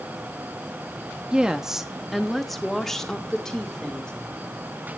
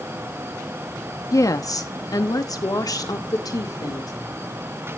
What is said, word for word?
Yes, and let's wash up the tea things.